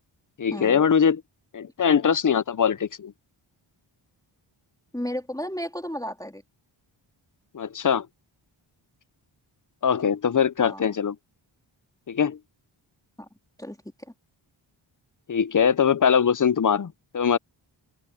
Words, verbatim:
ठीक है, हम्म। बट मुझे इतना इंटरेस्ट नहीं आता पॉलिटिक्स में। मेरे को मतलब मेरे को तो मजा आता है देख। अच्छा। ओके, तो फिर करते हैं, हाँ। चलो। ठीक है। हाँ चल ठीक है। ठीक है, तो फिर पहला क्वेश्चन तुम्हारा, तो